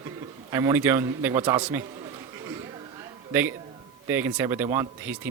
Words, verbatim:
I'm only doing like what's asked of me. They they can say what they want. His team